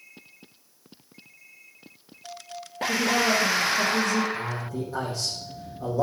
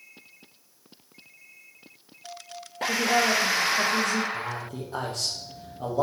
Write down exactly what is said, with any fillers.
And the ice. A lot